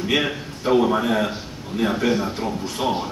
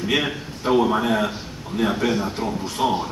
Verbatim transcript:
Bien, là où on est appelle à trente pour cent.